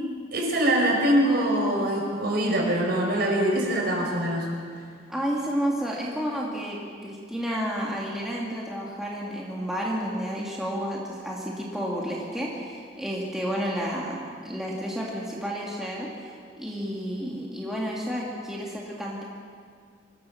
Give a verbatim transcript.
esa la, la tengo oída, pero no, no la vi. ¿De qué se trata más o menos? Ay, es hermoso. Es como que Cristina Aguilera entra a trabajar en, en un bar en donde hay shows así tipo burlesque. Este, bueno, la, la estrella principal es Cher. Y, y bueno, ella quiere ser cantante